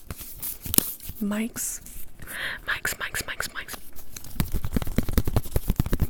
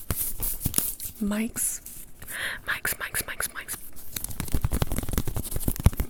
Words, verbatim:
Mics, mics, mics, mics, mics.